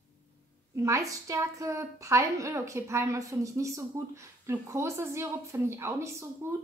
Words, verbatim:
Maisstärke, Palmöl, okay, Palmöl finde ich nicht so gut. Glukosesirup finde ich auch nicht so gut.